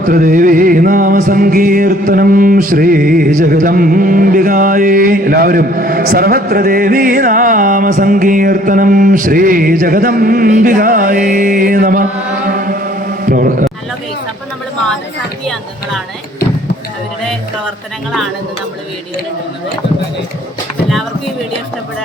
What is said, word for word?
ദേവീ നാമ സങ്കീർത്തനം ശ്രീ ജഗദംബികായേ. എല്ലാവരും സർവത്ര ദേവീ നാമ സങ്കീർത്തനം ശ്രീ ജഗദംബികായേ നമഃ. ഹലോ ഗൈസ്, അപ്പോൾ നമ്മൾ മാതൃസമിതി അംഗങ്ങളാണ്, അവരുടെ പ്രവർത്തനങ്ങളാണ് ഇന്ന് നമ്മൾ വീഡിയോയിൽ ഇടുന്നത്. എല്ലാവർക്കും ഈ വീഡിയോ ഇഷ്ടപ്പെടുക.